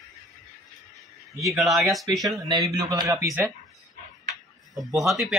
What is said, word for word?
ये गला आ गया स्पेशल नेवी ब्लू कलर का पीस है, बहुत ही